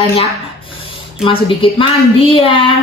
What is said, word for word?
banyak, cuma sedikit mandi ya.